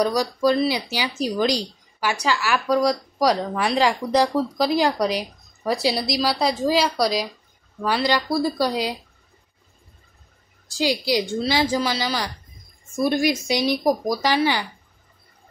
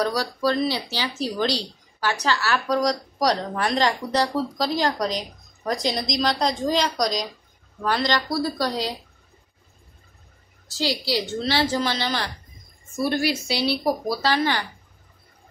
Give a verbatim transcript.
पर्वत पर ने त्यांथी वળી पाछा आ पर्वत पर वांदरा कूदाकूद कर्या करे। वच्चे नदी माता जोया करे। वांदरा कूद कहे छे के जूना जमानामां शूरवीर सैनिको पोताना